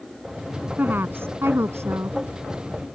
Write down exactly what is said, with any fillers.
Perhaps. I hope so.